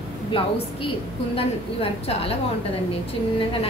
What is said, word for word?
Blouse కి కుందన్ ఈ work చాలా బాగుంటదండి. చిన్నగా